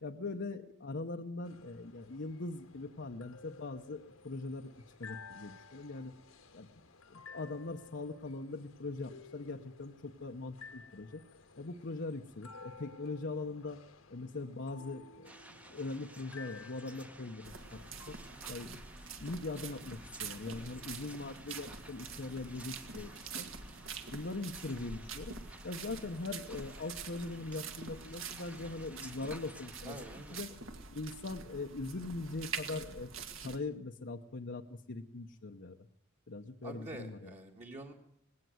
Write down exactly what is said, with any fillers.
Ya böyle aralarından e, yani yıldız gibi parlayan bize bazı projeler çıkacaktır diye düşünüyorum. Yani, ya adamlar sağlık alanında bir proje yapmışlar. Gerçekten çok da mantıklı bir proje. Ya bu projeler yükselir. E, teknoloji alanında e, mesela bazı e, önemli projeler var. Bu adamlar koyuyor. Yani iyi bir adım atmak istiyorlar. Yani hani uzun vadede gerçekten işe yarayabilecek bir şey. Bunları yükseleceğini düşünüyorum. Ya zaten her e, alt söylemenin yaptığı yapılması bence hani zararla sonuçlanıyor. İnsan e, üzülmeyeceği kadar e, parayı mesela altcoin'lere atması gerektiğini düşünüyorum yani ben. Birazcık öyle Abi bir de durum var yani. yani milyon